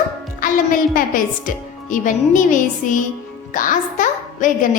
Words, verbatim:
అల్లం వెల్లిపాయ పేస్ట్ ఇవన్నీ వేసి కాస్త వేగని